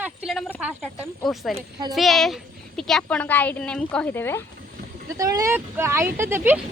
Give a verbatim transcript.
actually हमर first attempt ओ sorry से टिके आपन का आईडी नेम कहि देबे जतबेले आईडी देबी